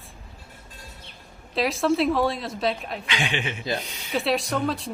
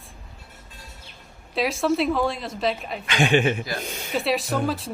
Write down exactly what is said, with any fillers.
There's something holding us back, I feel. Yeah. Because there's so mm. much